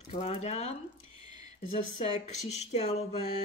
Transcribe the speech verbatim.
vkládám. Zase křišťálové